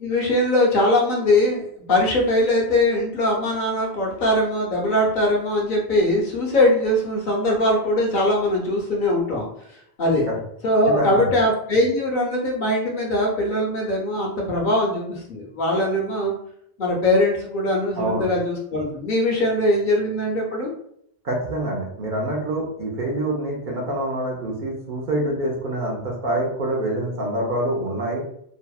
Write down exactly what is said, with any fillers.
ఈ విషయంలో చాలామంది పరీక్ష ఫెయిల్ అయితే ఇంట్లో అమ్మా నాన్న కొడతారేమో, దెబ్బలాడతారేమో అని చెప్పి సూసైడ్ చేసుకున్న సందర్భాలు కూడా చాలా మనం చూస్తూనే ఉంటాం. అది. కరెక్ట్. సో, నిజంగానే. కాబట్టి ఆ ఫెయిల్యూర్ అన్నది మైండ్ మీద, పిల్లల మీదేమో అంత ప్రభావం చూపిస్తుంది. వాళ్ళనేమో మన పేరెంట్స్ కూడాను అవును. శ్రద్ధగా చూసుకోవాలి. మీ విషయంలో ఏం జరిగిందండి అప్పుడు? ఖచ్చితంగా అండి. మీరన్నట్లు ఈ ఫెయిల్యూర్‌ని చిన్నతనంలోనే చూసి సూసైడ్ చేసుకునే అంత స్థాయికి కూడా వెళ్ళిన సందర్భాలు ఉన్నాయి.